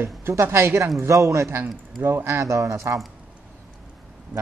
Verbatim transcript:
Chúng ta thay cái thằng row này thành row other là xong.